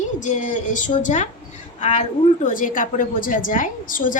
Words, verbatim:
যে সোজা আর উল্টো যে কাপড়ে বোঝা যায়, সোজা